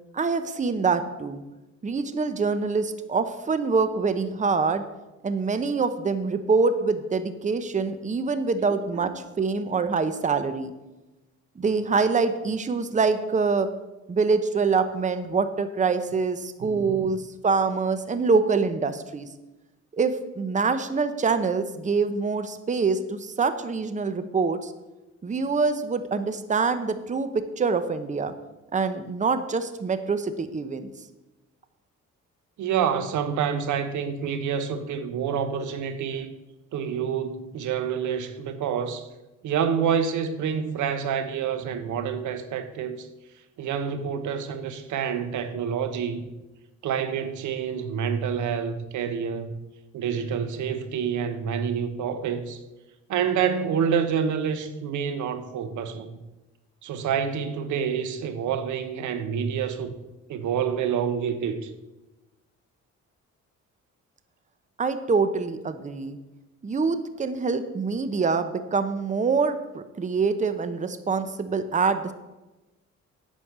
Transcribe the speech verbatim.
I have seen that too. Regional journalists often work very hard, and many of them report with dedication even without much fame or high salary. They highlight issues like uh, village development, water crisis, schools, farmers, and local industries. If national channels gave more space to such regional reports, viewers would understand the true picture of India and not just metro city events. Yeah, sometimes I think media should give more opportunity to youth journalists because young voices bring fresh ideas and modern perspectives. Young reporters understand technology, climate change, mental health, career, digital safety, and many new topics, and that older journalists may not focus on. Society today is evolving, and media should evolve along with it. I totally agree. Youth can help media become more creative and responsible at the